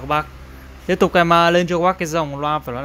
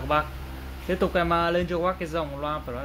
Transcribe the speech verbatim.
các bác. Tiếp tục em lên cho các bác cái dòng loa phải nói